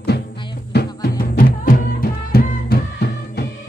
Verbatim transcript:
(no speech)